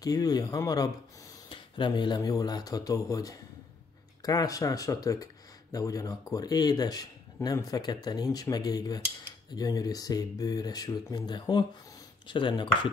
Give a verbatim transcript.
Kiüljön hamarabb. Remélem jól látható, hogy kásás a tök, de ugyanakkor édes, nem fekete, nincs megégve, de gyönyörű szép bőre sült mindenhol, és ez ennek a